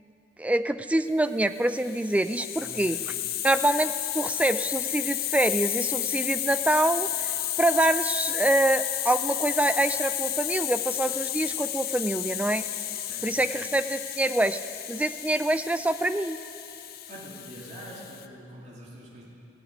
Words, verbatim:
eh, que preciso do meu dinheiro, por assim dizer. Isto porquê? Normalmente tu recebes subsídio de férias e subsídio de Natal para dares uh, alguma coisa extra à tua família, passares uns dias com a tua família, não é? Por isso é que recebes esse dinheiro extra. Mas esse dinheiro extra é só para mim. Ah, para viajar, tipo, compras as tuas coisas.